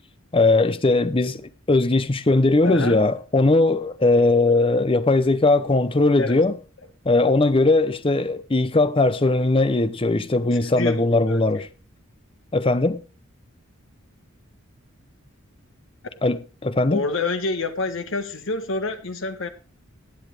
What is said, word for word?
Ee, işte biz özgeçmiş Hı gönderiyoruz hı. ya, onu e, yapay zeka kontrol Evet. ediyor. E, ona göre işte İK personeline iletiyor. İşte bu insanda Çıkıyor. bunlar bunlar var. Efendim? Al- efendim? Orada önce yapay zeka süzüyor, sonra insan kaynağı.